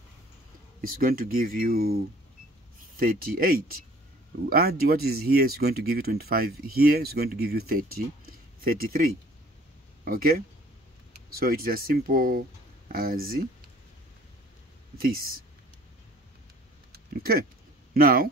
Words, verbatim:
it's going to give you thirty-eight. We add what is here, it's going to give you twenty-five. Here it's going to give you thirty, thirty-three. Okay, so it is as simple as this. Okay, now